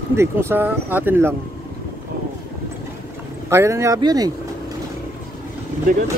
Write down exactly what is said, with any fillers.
Hindi, kung sa atin lang. Kaya na ni Abby yan eh. Hindi ganito.